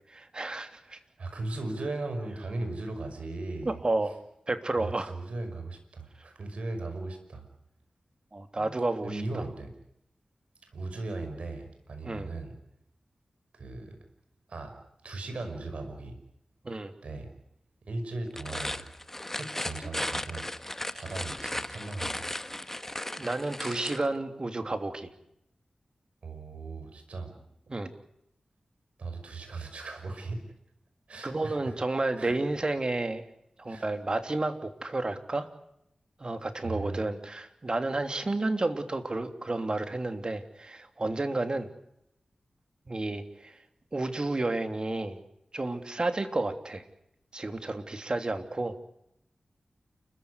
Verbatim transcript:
아, 금수 우주여행 하면 당연히 우주로 가지. 어, 아, 백 퍼센트. 진짜 우주여행 가고 싶다. 우주여행 가보고 싶다. 어, 나도 가보고 그럼 이건 싶다. 어때? 우주여행인데 응, 아니면은 그, 아, 두 시간 우주 가보기 응. 때 일주일 동안 책 감상하고 바다를 탐방하기. 나는 두 시간 우주 가보기. 오, 진짜? 응. 나도 두 시간 우주 가보기. 그거는 정말 내 인생의 정말 마지막 목표랄까? 어, 같은 거거든. 음, 나는 한 십 년 전부터 그, 그런 말을 했는데, 언젠가는 이 우주 여행이 좀 싸질 것 같아. 지금처럼 비싸지 않고,